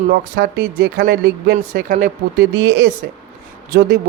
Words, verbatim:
নকশাটি যেখানে লিখবেন সেখানে পুঁতে দিয়ে এসে যদি